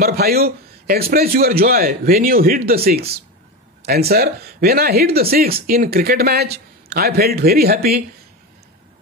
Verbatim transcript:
Number five, express your joy when you hit the six. Answer, when I hit the six in cricket match, I felt very happy.